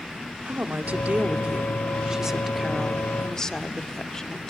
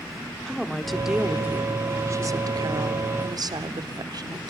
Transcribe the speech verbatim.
"How am I to deal with you?" she said to Carol in a sad, affectionate